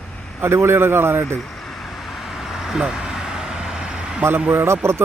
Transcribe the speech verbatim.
അടിപൊളിയാണ് കാണാനായിട്ട്. മലമ്പുഴയുടെ അപ്പുറത്ത്